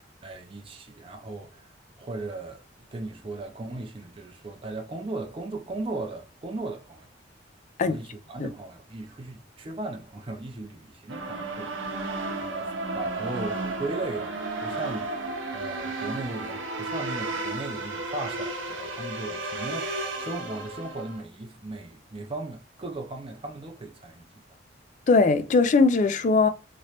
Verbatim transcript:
呃一起，然后或者跟你说的功利性的，就是说大家工作的工作工作的工作的朋友，哎，一起玩的朋友，一起出去吃饭的朋友，一起旅行的朋友，把朋友归类的，不像呃国内的，不像那种国内的那种发小，他们这种什么生活的生活的每一每每方面各个方面，他们都可以参与进来。对，就甚至说。